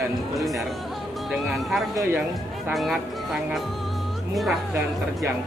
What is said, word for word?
dan kuliner dengan harga yang sangat-sangat murah dan terjangkau.